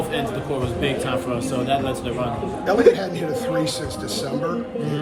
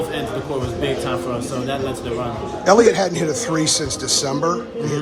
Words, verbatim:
ends of the court was big time for us, so that led to the run. Elliott hadn't hit a three since December. Mm-hmm.